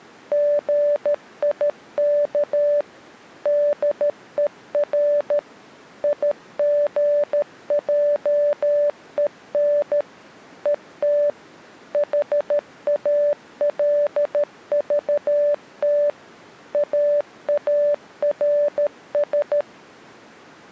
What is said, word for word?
(no speech)